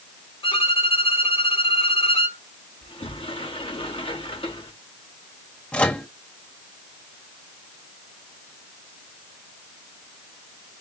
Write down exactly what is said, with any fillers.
(no speech)